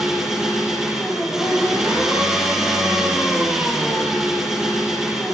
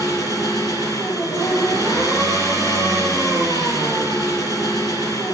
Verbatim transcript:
(no speech)